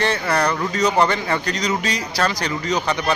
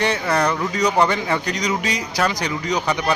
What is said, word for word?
রুটিও পাবেন, কেউ যদি রুটি চান সেই রুটিও খেতে পারেন।